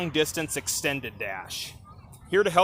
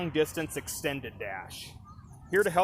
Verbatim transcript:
distance extended dash. Here to help